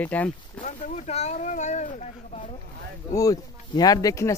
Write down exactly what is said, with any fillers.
time वो यार देखना